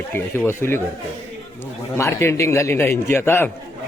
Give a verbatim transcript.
अशी वसुली करतो. मार्केटिंग झाली नाही यांची आता.